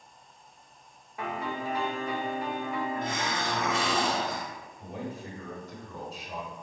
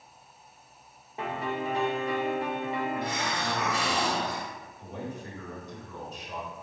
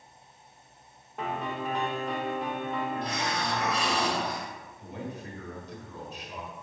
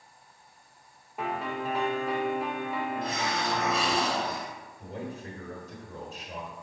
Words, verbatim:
A white figure of the girl shot